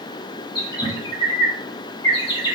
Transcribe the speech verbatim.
(no speech)